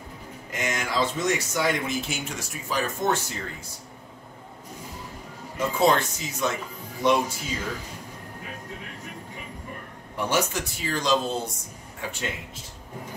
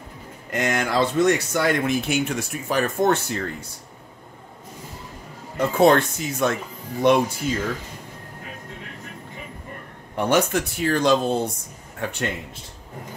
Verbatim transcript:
And I was really excited when he came to the Street Fighter four series. Of course, he's like low tier. Unless the tier levels have changed.